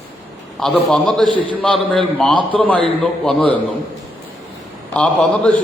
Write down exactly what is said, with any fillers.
അത് പന്ത്രണ്ട് ശിഷ്യന്മാരുടെ മേൽ മാത്രമായിരുന്നു വന്നതെന്നും ആ പന്ത്രണ്ട്